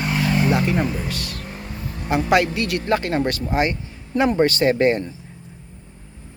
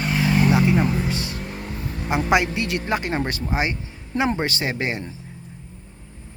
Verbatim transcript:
lucky numbers. Ang five digit lucky numbers mo ay number seven.